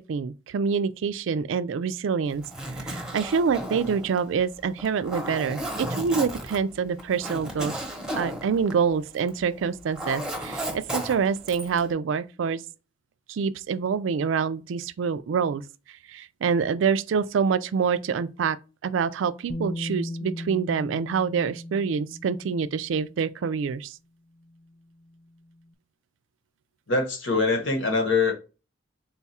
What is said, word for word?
discipline, communication, and resilience. I feel like the day job is inherently better. It really depends on the personal goals. Uh, I mean goals and circumstances. It's interesting how the workforce keeps evolving around these ro- roles, and there's still so much more to unpack about how people choose between them and how their experience continue to shape their careers. That's true. And I think another